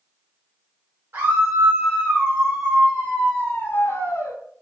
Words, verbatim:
(no speech)